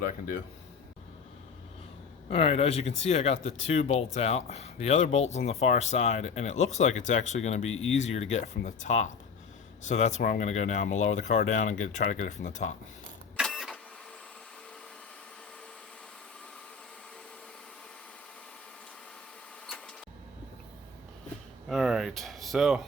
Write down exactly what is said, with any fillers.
I can do. Alright, as you can see, I got the two bolts out. The other bolt's on the far side, and it looks like it's actually going to be easier to get from the top. So that's where I'm going to go now. I'm going to lower the car down and get try to get it from the top. Alright, so